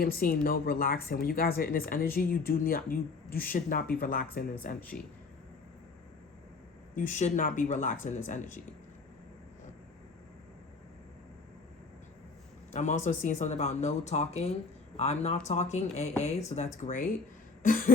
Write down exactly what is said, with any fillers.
I'm seeing no relaxing. When you guys are in this energy, you do not, you, you should not be relaxing in this energy. You should not be relaxing in this energy. I'm also seeing something about no talking. I'm not talking, A A, so that's great.